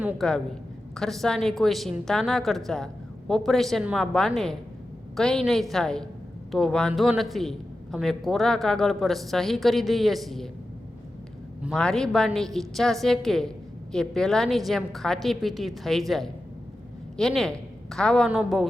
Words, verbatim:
મુકાવી. ખર્ચાની કોઈ ચિંતા ના કરતા. ઓપરેશનમાં બાને કંઈ નહીં થાય તો વાંધો નથી, અમે કોરા કાગળ પર સહી કરી દઈએ છીએ. મારી બાની ઈચ્છા છે કે એ પહેલાંની જેમ ખાતી પીતી થઈ જાય. એને ખાવાનો બહુ